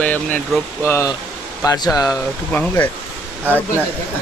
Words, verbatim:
અમને ડ્રોપ પાછા ટૂંકમાં શું કહે